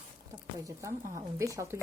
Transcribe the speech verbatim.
Так, payet tam. Aha, on beş altı